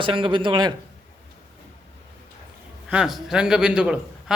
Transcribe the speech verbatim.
ಶೃಂಗಬಿಂದುಗಳು ಹೇಳಿ. ಹಾಂ ಶೃಂಗಬಿಂದುಗಳು.